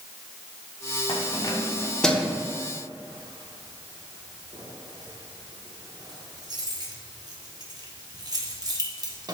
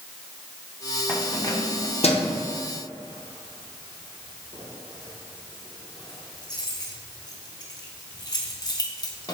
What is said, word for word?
(no speech)